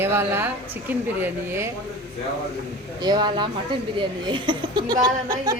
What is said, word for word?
ఇవాళ చికెన్ బిర్యానీ, ఇవాళ మటన్ బిర్యానీ, ఇవాళ